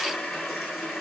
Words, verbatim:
(no speech)